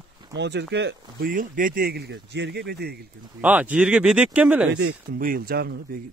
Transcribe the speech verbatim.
Mol жерге быйыл бете егилген. Жерге бете егилген. А, жерге бете еккен белеңиз? Бете ектим быйыл, жаңы